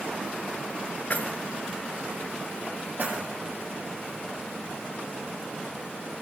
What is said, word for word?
(no speech)